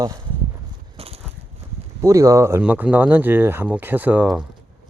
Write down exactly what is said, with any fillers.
뿌리가 얼마큼 나왔는지 한번 캐서